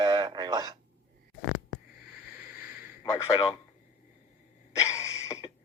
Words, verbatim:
Uh, hang on. Microphone on.